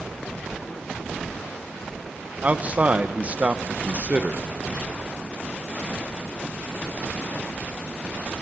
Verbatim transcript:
Outside, he stopped to consider.